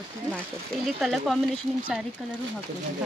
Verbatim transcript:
ಇಲ್ಲಿ colour combination ನಿಮ್ಮ sari colour ಹಾಕ್ಬೋದು.